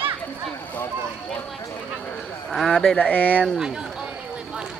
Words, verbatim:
À, đây là en.